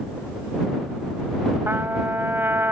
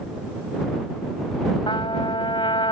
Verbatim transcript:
(no speech)